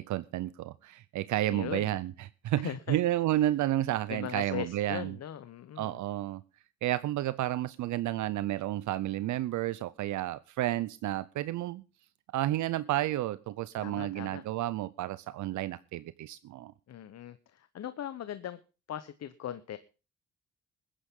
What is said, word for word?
content ko, eh, kaya mo ba Ayun. 'yan? 'Yun ang unang tanong May sa'kin, mga kaya mo ba 'yan? suhestiyon 'no, mm. Oo, kaya kumbaga parang mas maganda nga na mayroong family members o kaya friends na puwede mong, ah, hingan ng payo tungkol sa Tama, mga tama. ginagawa mo para sa online activities mo. Mm. Ano pa ang magandang positive content?